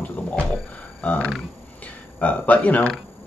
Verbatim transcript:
to the wall. Um, uh, but, you know,